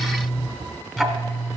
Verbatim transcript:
(no speech)